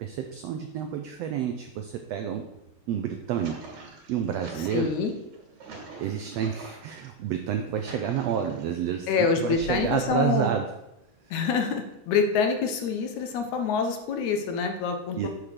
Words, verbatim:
percepção de tempo é diferente. Você pega um, um britânico e um brasileiro, sim, eles têm... O britânico vai chegar na hora, o brasileiro é, os vai chegar atrasado. São... Britânico e Suíça, eles são famosos por isso, né? Pela,